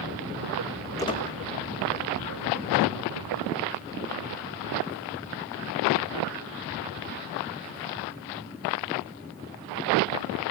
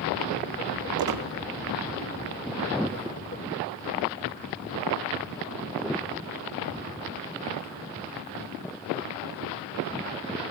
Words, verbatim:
(no speech)